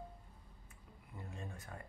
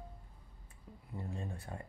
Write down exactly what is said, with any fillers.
Nguyên nhân ở sai.